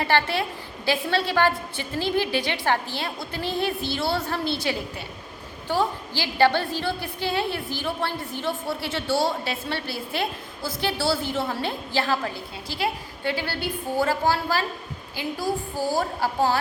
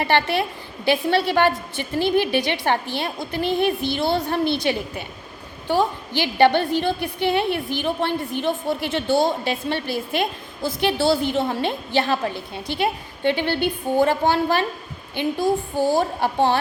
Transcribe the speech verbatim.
हटाते हैं, डेसिमल के बाद जितनी भी डिजिट्स आती हैं उतनी ही ज़ीरोज़ हम नीचे लिखते हैं। तो ये डबल ज़ीरो किसके हैं, ये ज़ीरो पॉइंट ज़ीरो फोर के जो दो डेसिमल प्लेस थे उसके दो ज़ीरो हमने यहाँ पर लिखे हैं, ठीक है। तो it will be four upon one into four upon